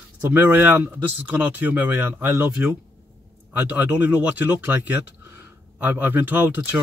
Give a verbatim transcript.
So Marianne, this has gone out to you, Marianne. I love you. I, I don't even know what you look like yet. I've, I've been told that you're